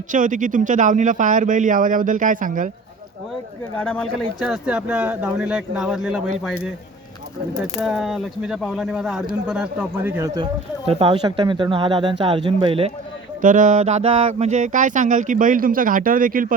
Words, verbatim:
इच्छा होती की तुमच्या दावणीला फायर बैल यावा, त्याबद्दल काय सांगाल? हो, एक गाडा मालकाला इच्छा असते आपल्या दावणीला एक नावाजलेला बैल पाहिजे आणि त्याच्या लक्ष्मीच्या पावलाने माझा अर्जुन पण आज टॉपमध्ये खेळतोय. तर पाहू शकता मित्रांनो, हा दादांचा अर्जुन बैल आहे. तर दादा म्हणजे काय सांगाल की बैल तुमचा घाटावर देखील